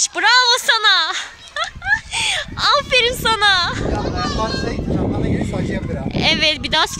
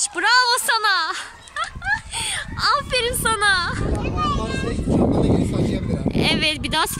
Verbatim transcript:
Bravo sana. Aferin sana. Evet, bir daha